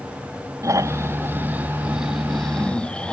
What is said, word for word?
(no speech)